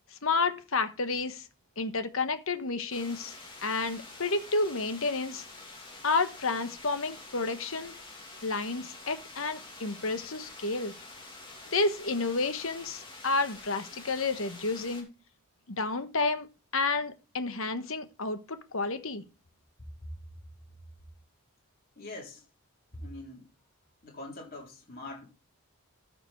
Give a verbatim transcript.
Smart factories, interconnected machines, and predictive maintenance are transforming production lines at an impressive scale. These innovations are drastically reducing downtime and enhancing output quality. Yes, I mean, the concept of smart